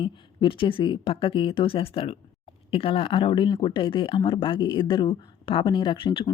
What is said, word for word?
విరిచేసి పక్కకి తోసేస్తాడు. ఇక అలా ఆ రౌడీల్ని కొట్టయితే అమర్ బాగి ఇద్దరు పాపని రక్షించుకుంటారు.